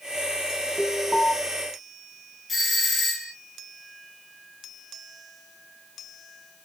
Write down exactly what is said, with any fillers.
(no speech)